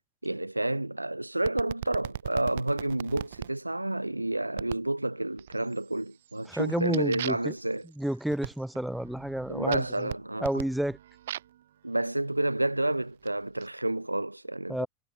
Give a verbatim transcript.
يعني فاهم؟ آآ striker محترم، آآ مهاجم box تسعة ي يضبط لك الكلام ده كله، تخيل وهتشوف ريال جابوا مدريد عامل جيوك إزاي. جيوكيريش مثلًا والّا حاجة واحد مثلًا آه. أو إيزاك. بس أنتم كده بجد بقى بت بترخّموا خالص يعني. آه.